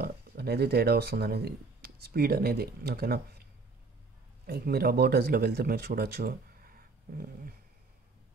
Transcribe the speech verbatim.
అనేది తేడా వస్తుంది అనేది స్పీడ్ అనేది. ఓకేనా, మీరు అబౌట్ అస్లో వెళ్తే మీరు చూడొచ్చు